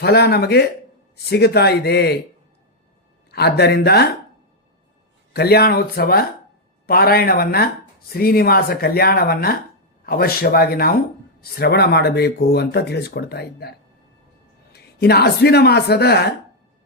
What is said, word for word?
ಫಲ ನಮಗೆ ಸಿಗುತ್ತಾ ಇದೆ. ಆದ್ದರಿಂದ ಕಲ್ಯಾಣೋತ್ಸವ ಪಾರಾಯಣವನ್ನು, ಶ್ರೀನಿವಾಸ ಕಲ್ಯಾಣವನ್ನು ಅವಶ್ಯವಾಗಿ ನಾವು ಶ್ರವಣ ಮಾಡಬೇಕು ಅಂತ ತಿಳಿಸ್ಕೊಡ್ತಾ ಇದ್ದಾರೆ. ಇನ್ನು ಆಶ್ವಿನ ಮಾಸದ